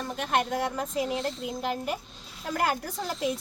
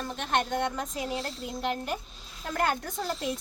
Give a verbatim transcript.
നമുക്ക് ഹരിതകർമ്മ സേനയുടെ ഗ്രീൻ കാർഡിൻ്റെ നമ്മുടെ അഡ്രസ്സുള്ള പേജ്